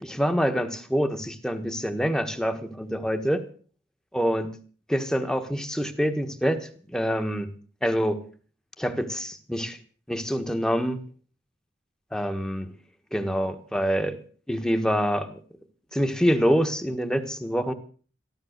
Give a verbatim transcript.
Ich war mal ganz froh, dass ich da ein bisschen länger schlafen konnte heute und gestern auch nicht zu spät ins Bett. Ähm, also ich habe jetzt nicht nichts unternommen, ähm, genau, weil irgendwie war ziemlich viel los in den letzten Wochen